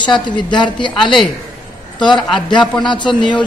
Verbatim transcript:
विद्यार्थी आले तर अध्यापनाचं नियोजन